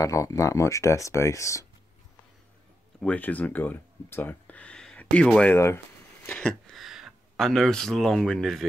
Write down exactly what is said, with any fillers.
not that much desk space, which isn't good. So, either way though, I know this is a long-winded video.